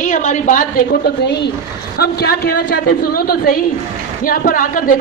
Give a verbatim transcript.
हमारी बात देखो तो सही, हम क्या कहना चाहते सुनो तो सही। यहाँ पर आकर देखो।